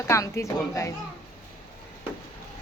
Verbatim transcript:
કામથી જ મંગાવ્યું.